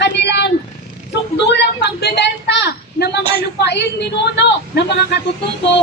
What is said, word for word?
kanilang sukdulang pagbebenta ng mga lupain ninuno ng mga katutubo